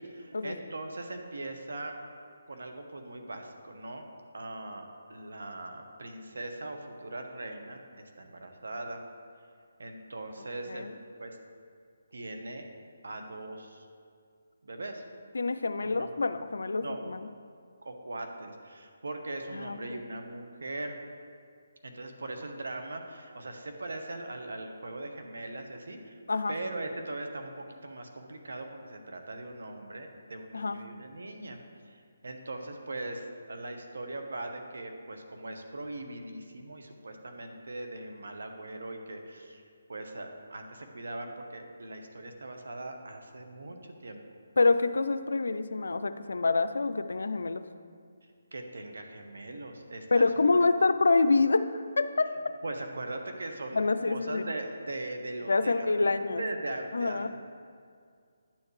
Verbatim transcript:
Okey. Entonces empieza con algo, pues, muy básico, ¿no? Ah, la princesa o futura reina está embarazada. Entonces, eh, Okey. pues, tiene a dos bebés, ¿Tiene gemelos? ¿no? Bueno, gemelos o No, hermanos. o cuates, porque es un Ah, hombre y okey. una mujer. Entonces, por eso el drama, o sea, sí se parece al al al juego de gemelas y así, pero Ajá. este todavía está un poquito más complicado porque se trata de un hombre, de un niño y Ajá. una niña. Entonces, pues, la historia va de que, pues, como es prohibidísimo y supuestamente de mal agüero y que, pues, a antes se cuidaban porque la historia está basada hace mucho tiempo. ¿Pero qué cosa es prohibidísima? O sea, ¿que se embarace o que tenga gemelos? Que tenga gemelos, está Pero, ¿cómo va a súper estar prohibido? Pues, acuérdate que son Bueno, sí, sí, cosas sí. de de de De los de hace mil años. antes, de a de an Ajá.